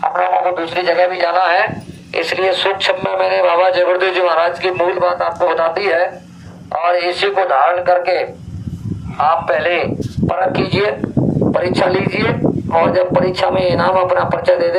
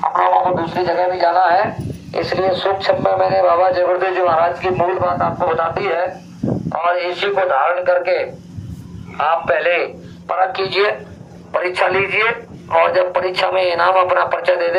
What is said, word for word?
आप लोगों को दूसरी जगह भी जाना है, इसलिए सूक्ष्म में मैंने बाबा जय गुरुदेव जी महाराज की मूल बात आपको बता दी है। और इसी को धारण करके आप पहले परख कीजिए, परीक्षा लीजिए, और जब परीक्षा में इनाम अपना पर्चा दे दे